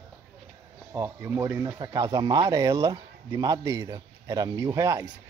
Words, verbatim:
Ó, eu morei nessa casa amarela de madeira. Era mil reais.